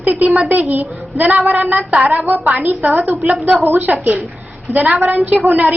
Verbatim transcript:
स्थितीमध्येही जनावरांना चारा व पाणी सहज उपलब्ध होऊ शकेल. जनावरांची होणारी